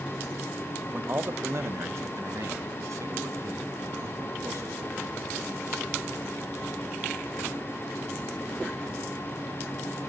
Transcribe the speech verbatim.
When all the preliminaries have been made, the work is over.